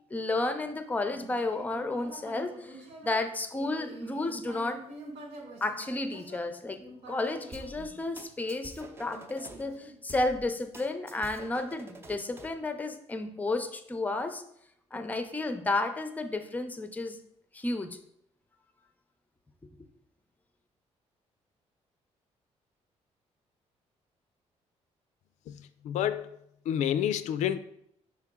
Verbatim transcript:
learn in the college by our own self that school rules do not actually teach us. Like college gives us the space to practice the self discipline and not the discipline that is imposed to us. And I feel that is the difference, which is huge. But many students